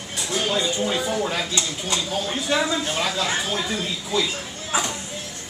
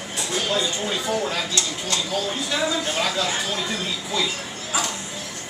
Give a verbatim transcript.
We played a twenty-four and I give him twenty points. And when I got to twenty-two, he'd quit.